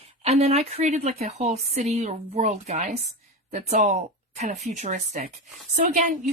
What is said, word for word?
And then I created like a whole city or world, guys, that's all kind of futuristic. So again, you